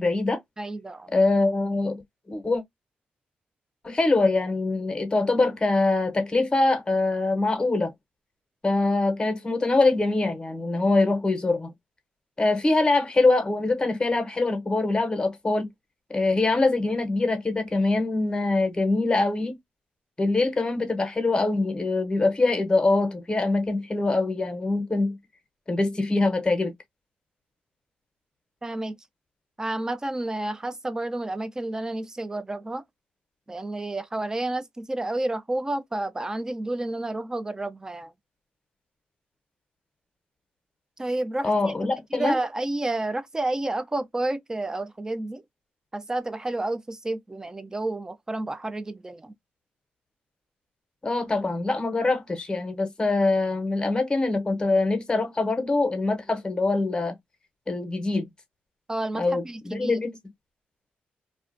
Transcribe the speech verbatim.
بعيدة بعيدة اه آه، وحلوة يعني تعتبر كتكلفة آه، معقولة. فكانت في متناول الجميع يعني إن هو يروح ويزورها. آه، فيها لعب حلوة، وميزتها إن فيها لعب حلوة للكبار ولعب للأطفال. آه، هي عاملة زي جنينة كبيرة كده كمان، آه، جميلة قوي. بالليل كمان بتبقى حلوة قوي، آه، بيبقى فيها إضاءات وفيها أماكن حلوة قوي، يعني ممكن تنبسطي فيها وهتعجبك. فاهمك. عامة حاسة برضو من الأماكن اللي أنا نفسي أجربها، لأن حواليا ناس كتيرة قوي راحوها، فبقى عندي فضول إن أنا أروح أجربها يعني. طيب رحتي اه قبل لا كده كمان. أي رحتي أي أكوا بارك أو الحاجات دي؟ حاساها تبقى حلوة قوي في الصيف، بما إن الجو مؤخرا بقى حر جدا يعني. اه طبعا لا ما جربتش يعني، بس آه، من الأماكن اللي كنت نفسي أروحها برضو المتحف اللي هو ال- الجديد، اه المتحف أو ده اللي الكبير. نفسي.